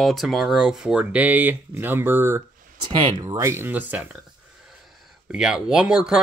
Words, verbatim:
all tomorrow for day number ten, right in the center. We got one more card.